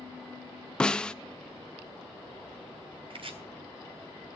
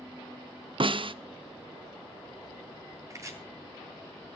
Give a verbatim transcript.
(no speech)